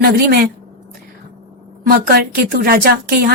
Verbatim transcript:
नगरी में मकर केतु राजा के यहाँ